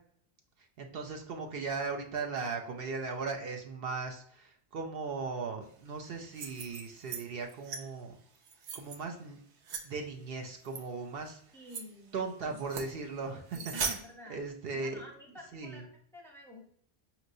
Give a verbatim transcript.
Entonces como que ya ahorita la comedia de ahora es más como, no sé si se diría como, como más de niñez, como más sí. tonta por decirlo. Sí, sí, este, bueno, a mí sí. particularmente no me gusta.